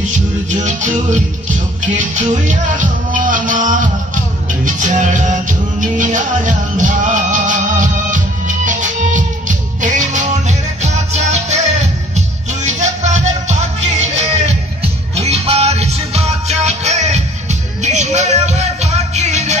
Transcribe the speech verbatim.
সূর্য তুই চোখে তুই আলো আমার তুই ছাড়া দুনিয়ায় আন্ধার এই মনের খাঁচাতে তুই যে প্রাণের পাখি রে তুই পারিস বাঁচাতে বিস্ময় আমার পাখি রে